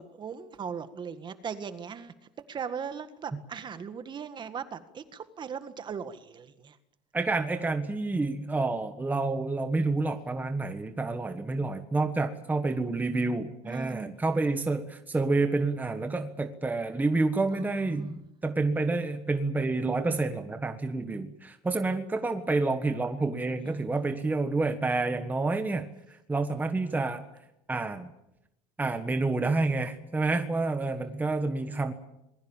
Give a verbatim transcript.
โอ้ไม่เอาหรอกอะไรเงี้ยแต่อย่างเงี้ยไป travel แล้วแบบอาหารรู้ได้ยังไงว่าแบบเอ๊ะเข้าไปแล้วมันจะอร่อยอะไรเงี้ยไอการไอการที่เออเราเราไม่รู้หรอกว่าร้านไหนจะอร่อยหรือไม่อร่อยนอกจากเข้าไปดูรีวิวอ่าเข้าไปเซอร์เซอร์เวย์เป็นอ่านแล้วก็แต่แต่รีวิวก็ไม่ได้จะเป็นไปได้เป็นไปร้อยเปอร์เซ็นต์หรอกนะตามที่รีวิวเพราะฉะนั้นก็ต้องไปลองผิดลองถูกเองก็ถือว่าไปเที่ยวด้วยแต่อย่างน้อยเนี่ยเราสามารถที่จะอ่านอ่านเมนูได้ไงใช่ไหมว่ามันก็จะมีคำ